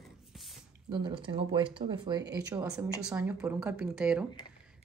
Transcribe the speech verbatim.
donde los tengo puestos, que fue hecho hace muchos años por un carpintero